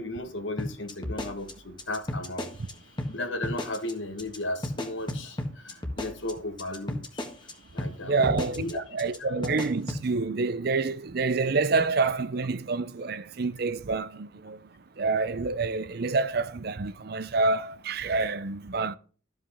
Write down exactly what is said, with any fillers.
most of all these fintech don't have up to that amount. That's why they're not having uh, maybe as much network overload like that. Yeah, I think I agree with you. There, there is there is a lesser traffic when it comes to um, fintechs banking. You know, there are a, a, a lesser traffic than the commercial um, bank.